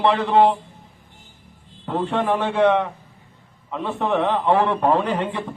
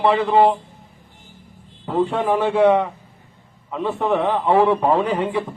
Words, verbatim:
ಮಾಡಿದ್ರು ಬಹುಶಃ ನನಗ ಅನ್ನಿಸ್ತದ ಅವ್ರ ಭಾವನೆ ಹೆಂಗಿತ್ತು